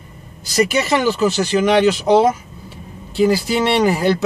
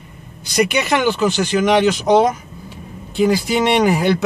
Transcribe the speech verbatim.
Se quejan los concesionarios o quienes tienen el